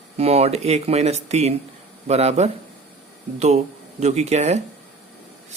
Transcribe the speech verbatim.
mod एक minus तीन बराबर दो, जो कि क्या है